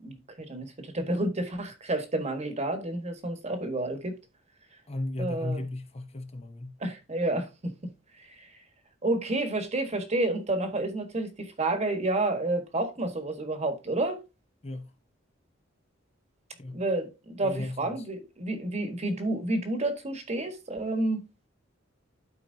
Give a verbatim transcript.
Okay, dann ist wieder der berühmte Fachkräftemangel da, den es ja sonst auch überall gibt. An ja, der Äh, angebliche Fachkräftemangel. ja. Okay, verstehe, verstehe. Und dann nachher ist natürlich die Frage, ja, äh, braucht man sowas überhaupt, oder? Ja, ja. Äh, Darf Wie ich schaut's fragen, aus? wie, wie, wie, wie du, wie du dazu stehst? Ähm,